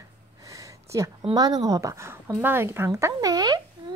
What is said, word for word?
지야, 엄마 하는 거 봐봐. 엄마가 여기 방 닦네.